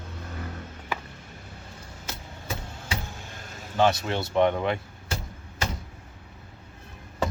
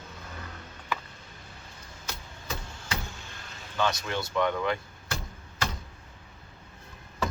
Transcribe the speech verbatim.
Nice wheels, by the way.